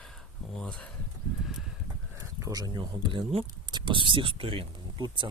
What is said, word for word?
От. Теж в нього, блін, ну, типу, з всіх сторін. Тут ця